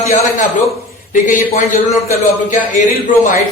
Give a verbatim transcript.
याद रखना आप लोग, ठीक है, ये पॉइंट जरूर नोट कर लो आप लोग। क्या एरिल ब्रोमाइड